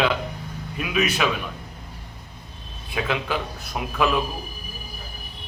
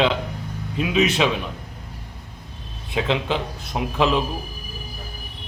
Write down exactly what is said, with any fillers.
হিন্দু হিসাবে নয়, সেখানকার সংখ্যালঘু